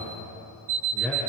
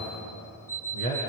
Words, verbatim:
Ya.